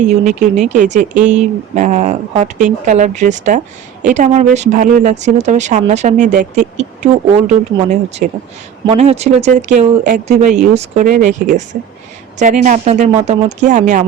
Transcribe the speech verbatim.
Unique unique এই যে এই হট পিঙ্ক কালার ড্রেসটা, এটা আমার বেশ ভালোই লাগছিল। তবে সামনাসামনি দেখতে একটু ওল্ড ওল্ড মনে হচ্ছিল মনে হচ্ছিল যে কেউ এক দুইবার ইউজ করে রেখে গেছে। জানি না আপনাদের মতামত কি। আমি